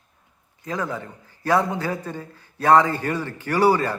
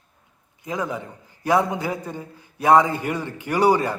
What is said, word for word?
ಹೇಳಲ್ಲ ನೀವು. ಯಾರ ಮುಂದೆ ಹೇಳ್ತೀರಿ? ಯಾರಿಗೆ ಹೇಳಿದ್ರೆ ಕೇಳೋರು ಯಾರು?